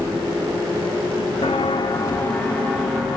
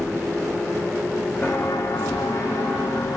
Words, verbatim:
(no speech)